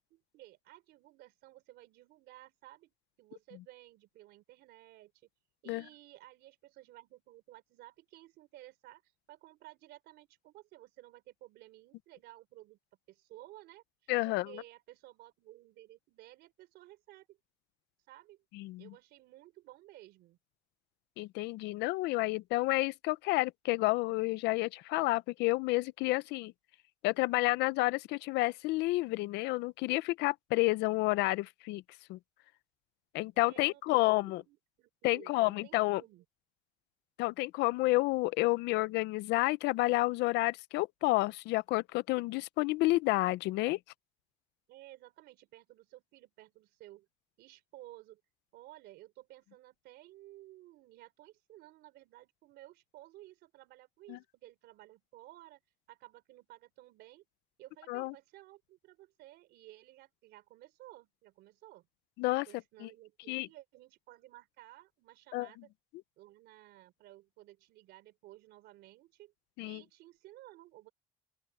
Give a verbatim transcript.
Porque a divulgação você vai divulgar, sabe, que você vende pela internet, É, e ali as pessoas vão acessar o teu WhatsApp, e quem se interessar vai comprar diretamente com você. Você não vai ter problema em entregar o produto para a pessoa, né, aham, porque a pessoa bota o endereço dela e a pessoa recebe, sabe. Eu sim. achei muito bom mesmo. Entendi. Não, e aí então é isso que eu quero, porque igual eu já ia te falar, porque eu mesmo queria assim, eu trabalhar nas horas que eu tivesse livre, né? Eu não queria ficar presa a um horário fixo. Então É, tem não tem como, como, tem não como. tem Então, como. então tem como eu eu me organizar e trabalhar os horários que eu posso, de acordo com que eu tenho disponibilidade, né? É, exatamente, perto do seu filho, perto do seu esposo. Olha, eu tô pensando até em. Já tô ensinando, na verdade, pro meu esposo isso, a trabalhar com isso, porque ele trabalha fora, acaba que não paga tão bem. E eu falei pra ele, Então, vai ser ótimo pra você. E ele já, já começou, já começou. Tô nossa, ensinando ele que aqui, a gente pode marcar uma chamada lá na, pra eu poder te ligar depois novamente e sim. te ensinando.